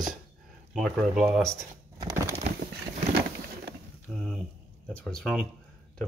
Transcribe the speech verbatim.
Microblast. Um, that's where it's from.